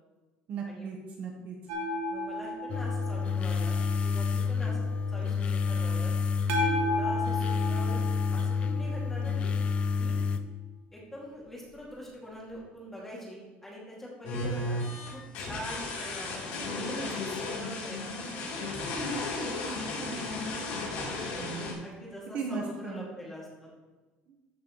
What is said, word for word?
नक्कीच, नक्कीच. मग मला पण ना असं चालू व्हायला, मग मी पण असं चाळीस मिनिट ठरवलं. एकदा असं सुरू असं कुठली घटना घडली, की एकदम विस्तृत दृष्टिकोनातून बघायची आणि त्याच्या पलीकडे ना खूप छान परिणाम अगदी जसा किती मस्त. समुद्र लपलेला असतो.